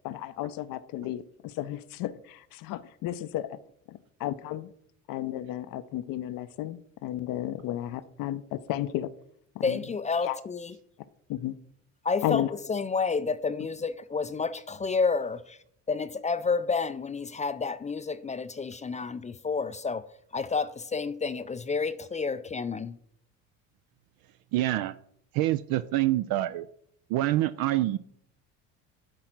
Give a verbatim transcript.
but I also have to leave. So it's so this is a I'll come and then I'll continue lesson and uh, when I have time. But thank you. Thank you, L T. Yeah. Mm-hmm. I felt the same way, that the music was much clearer than it's ever been when he's had that music meditation on before. So I thought the same thing. It was very clear, Cameron. Yeah. Here's the thing, though. When I